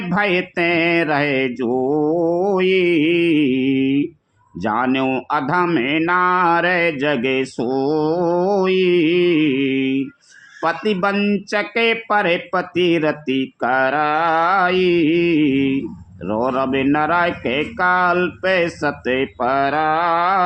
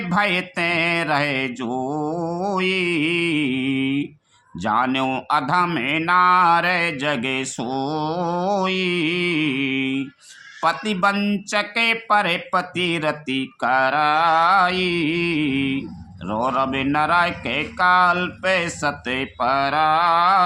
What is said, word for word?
भय ते रहे जोई, जानो अधम नार जगे सोई। पति वंचके परे पति रति कराई, रो रवि नराय के काल पे सते परा।